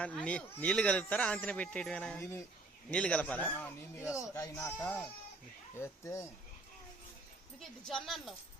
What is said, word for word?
నీళ్లు కలుపుతారా ఆంతిన పెట్టేయడమేనా? నీళ్లు కలపాలా? నీళ్ళు వేస్తే జొన్న